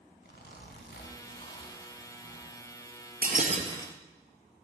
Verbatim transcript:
(no speech)